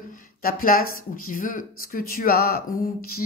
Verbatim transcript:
ta place ou qui veut ce que tu as ou qui